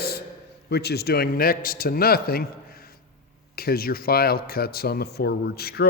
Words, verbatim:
which is doing next to nothing because your file cuts on the forward stroke.